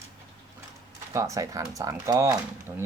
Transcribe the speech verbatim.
ก็ใส่ถ่านสามก้อนตรงนี้